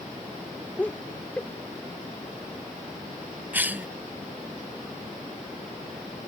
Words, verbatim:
(no speech)